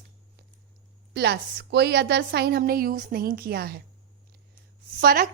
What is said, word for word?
Plus, कोई other sign हमने use नहीं किया है। फर्क